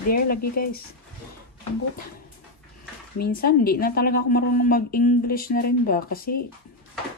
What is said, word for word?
There lagi guys. Agot. Minsan, hindi na talaga ako marunong mag-English na rin ba? Kasi,